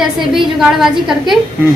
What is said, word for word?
ऐसे भी जुगाड़बाजी करके